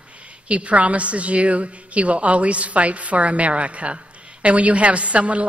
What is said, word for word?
He promises you he will always fight for America. And when you have someone